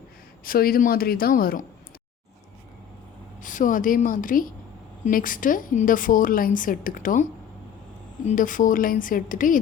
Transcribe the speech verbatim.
So இது மாதிரி தான் வரும். ஸோ அதே மாதிரி நெக்ஸ்ட்டு இந்த ஃபோர் லைன்ஸ் எடுத்துக்கிட்டோம். இந்த ஃபோர் லைன்ஸ் எடுத்துகிட்டு